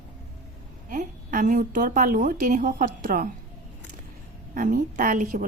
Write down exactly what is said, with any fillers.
আমি উত্তৰ পালোঁ তিনিশ সতৰ আমি তা লিখিব